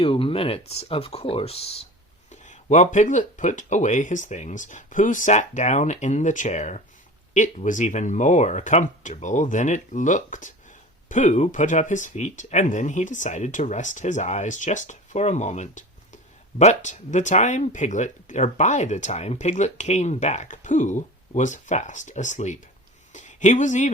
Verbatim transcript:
Few minutes, of course. While Piglet put away his things, Pooh sat down in the chair. It was even more comfortable than it looked. Pooh put up his feet, and then he decided to rest his eyes just for a moment. But the time Piglet, or by the time Piglet came back, Pooh was fast asleep. He was even